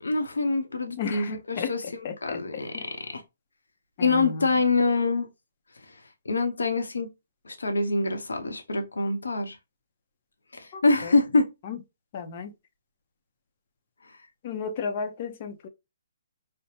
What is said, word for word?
não fui muito produtiva, que eu estou assim um bocado... E não Hum. tenho... E não tenho, assim, histórias engraçadas para contar. Ok. Hum, está bem. No meu trabalho tem sempre